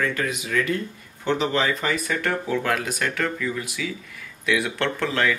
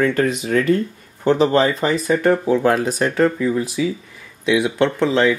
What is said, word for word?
Printer is ready for the Wi-Fi setup or wireless setup. You will see there is a purple light